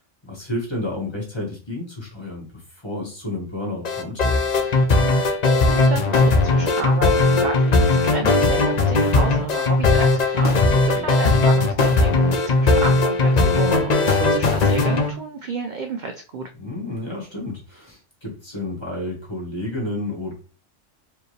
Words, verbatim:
Was hilft denn da, um rechtzeitig gegenzusteuern, bevor es zu einem Burnout kommt? Unterschiede zwischen Arbeit und Privatleben trennen, wenn Musik, Pause oder Hobbys einzuplanen. Viele Entspannungstechniken wie zum Beispiel Atemreflexion oder kurze Spaziergänge tun vielen ebenfalls gut. Hm, ja, stimmt. Gibt es denn bei Kolleginnen oder